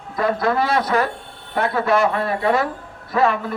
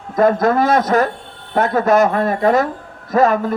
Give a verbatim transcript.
যার জমি আছে তাকে দেওয়া হয় না, কারণ সে আওয়ামী